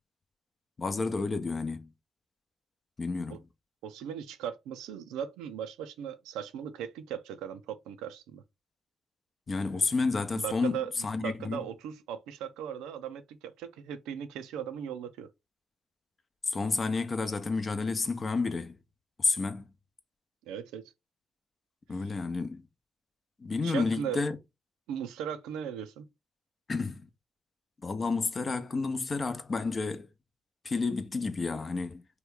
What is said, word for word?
Bazıları da öyle diyor yani. O Bilmiyorum. Osimhen'i çıkartması zaten baş başına saçmalık, hat-trick yapacak adam Tottenham karşısında. Yani Osimhen zaten son Dakikada saniye dakikada otuz altmış dakika var da adam hat-trick yapacak. Hat-trick'ini kesiyor, adamın yollatıyor. son saniyeye kadar zaten mücadelesini koyan biri. Osimhen. Evet, evet. Öyle yani. Şey Bilmiyorum hakkında, ligde. Muslera hakkında ne diyorsun? Vallahi Muslera hakkında, Muslera artık bence pili bitti gibi ya. Hani